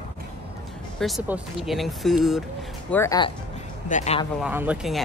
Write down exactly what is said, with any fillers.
We're supposed to be getting food. We're at the Avalon looking at